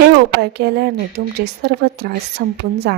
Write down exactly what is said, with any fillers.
हे उपाय केल्याने तुमचे सर्व त्रास संपून जाणार.